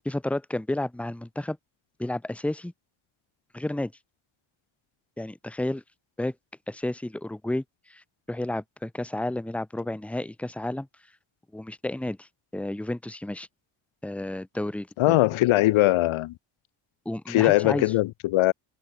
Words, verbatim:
في فترات كان بيلعب مع المنتخب، بيلعب أساسي من غير نادي. يعني تخيل، باك أساسي لأوروجواي يروح يلعب كأس عالم، يلعب ربع نهائي كأس عالم ومش لاقي نادي. آه، يوفنتوس يمشي، آه، الدوري ال- اه في لعيبة في ومحدش لعيبة عايزه. كده بتبقى